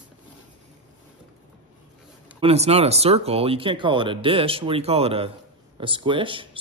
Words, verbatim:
When it's not a circle, you can't call it a dish. What do you call it? A, a squish?